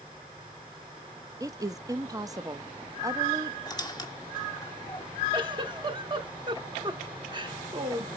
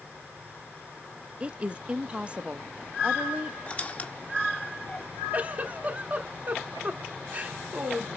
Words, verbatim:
It is impossible. Utterly